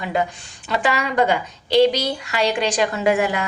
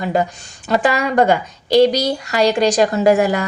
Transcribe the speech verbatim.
खंड. आता बघा ए बी हा एक रेषाखंड झाला.